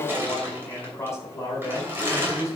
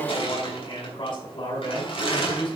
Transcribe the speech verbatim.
Water you can across the flower bed.